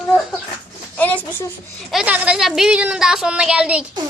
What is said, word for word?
Enes bir sus. Evet arkadaşlar bir videonun daha sonuna geldik.